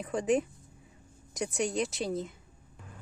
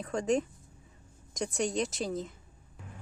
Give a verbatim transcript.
Ходи, чи це є, чи ні.